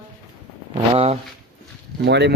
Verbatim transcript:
હા મોડી